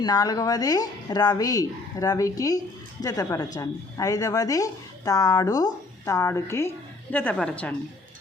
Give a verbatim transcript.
నాలుగవది రవి, రవికి జతపరచండి. ఐదవది తాడు, తాడుకి జతపరచండి.